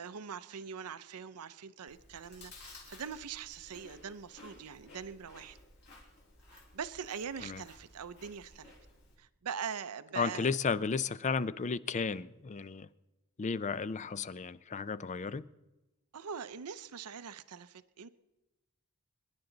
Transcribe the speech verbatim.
هم عارفينّي وأنا عارفاهم وعارفين طريقة كلامنا، فده ما فيش حساسية، ده المفروض يعني، ده نمرة واحد. بس الأيام تمام. اختلفت أو الدنيا اختلفت، بقى آه، أنتِ بقى لسه ب لسه فعلًا بتقولي كان، يعني ليه بقى، إيه اللي حصل يعني، في حاجة اتغيّرت؟ آه، الناس مشاعرها اختلفت.